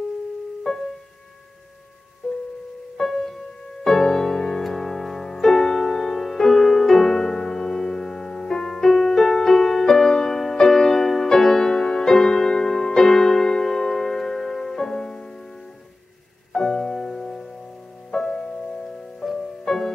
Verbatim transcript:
(no speech)